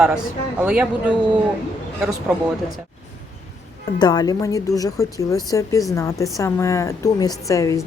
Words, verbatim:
зараз, але я буду розпробувати це. Далі мені дуже хотілося пізнати саме ту місцевість,